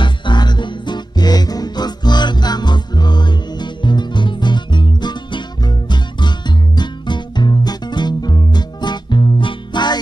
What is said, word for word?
las tardes que juntos cortamos flores.